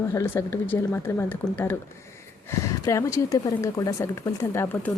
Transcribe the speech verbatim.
వాళ్ళు సగటు విజయాలు మాత్రమే అందుకుంటారు. ప్రేమ జీవిత పరంగా కూడా సగటు ఫలితాలు రాబోతుంది.